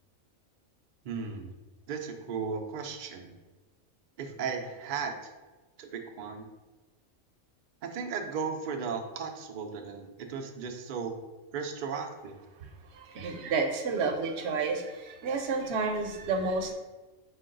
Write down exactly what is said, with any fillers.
Hmm, that's a cruel question. If I had to pick one, I think I'd go for the Cotswold again. It was just so restorative. That's a lovely choice. You know, sometimes the most